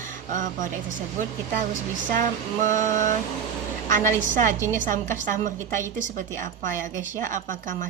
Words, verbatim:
uh, produk tersebut, kita harus bisa menganalisa jenis saham customer kita itu seperti apa ya guys ya. Apakah